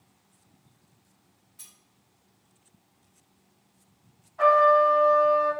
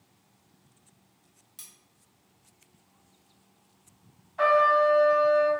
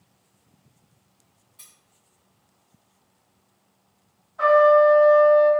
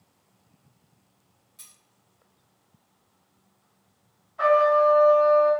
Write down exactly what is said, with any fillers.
(no speech)